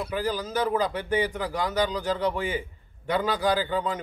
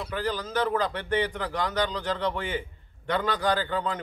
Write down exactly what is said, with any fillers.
ప్రజలందరూ కూడా పెద్ద ఎత్తున గాంధార్లో జరగబోయే ధర్నా కార్యక్రమాన్ని